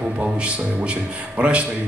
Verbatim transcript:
получится очень мрачно.